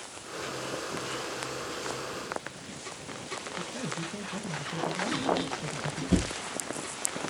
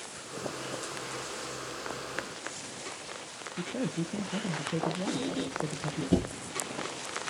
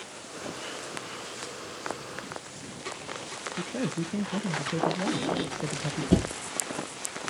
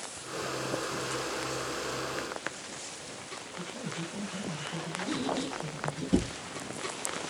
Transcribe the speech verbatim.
Okay, you can take a puppy.